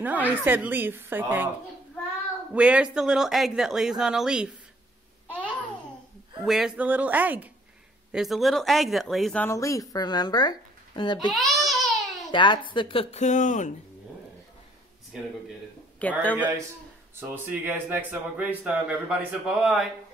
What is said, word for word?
No, he said leaf, I think. Where's the little egg that lays on a leaf? Where's the little egg? There's a little egg that lays on a leaf, remember? And the big, that's the cocoon. Yeah. He's gonna go get it. Get All right, guys. So we'll see you guys next time on Grace Time. Everybody say bye-bye.